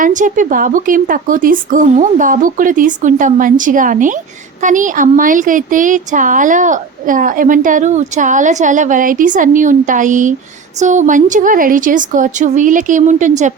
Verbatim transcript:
అని చెప్పి బాబుకి ఏం తక్కువ తీసుకోము, బాబుకి కూడా తీసుకుంటాం మంచిగా అని. కానీ అమ్మాయిలకైతే చాలా ఏమంటారు చాలా చాలా వెరైటీస్ అన్నీ ఉంటాయి. సో మంచిగా రెడీ చేసుకోవచ్చు. వీళ్ళకి ఏముంటుంది చెప్